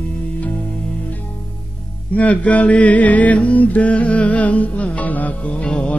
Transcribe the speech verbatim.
ngagalindang lalakon